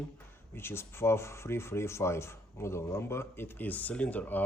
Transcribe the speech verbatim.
which is P F A V three three five model number. It is cylinder arm.